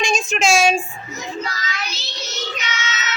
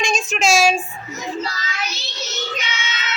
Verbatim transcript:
Good morning, students. Good morning, teacher.